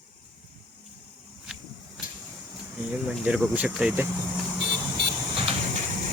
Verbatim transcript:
हे मंदिर बघू शकता इथे.